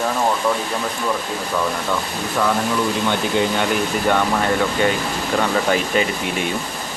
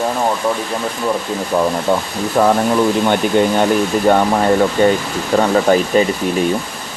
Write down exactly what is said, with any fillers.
ഇതാണ് auto decompression work ചെയ്യുന്ന സാധനം കേട്ടോ. ഈ സാധനങ്ങൾ ഊരി മാറ്റി കഴിഞ്ഞാൽ ഇത് ജാം ആയാലൊക്കെ സ്റ്റിക്കർ നല്ല ടൈറ്റായിട്ട് ഫീൽ ചെയ്യും.